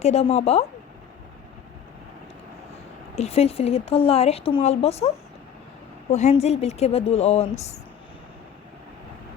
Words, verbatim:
كده مع بعض. الفلفل يطلع ريحته مع البصل، وهنزل بالكبد والقوانص.